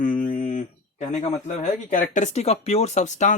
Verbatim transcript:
कहने का मतलब है कि कैरेक्टरिस्टिक ऑफ प्योर सब्सटेंस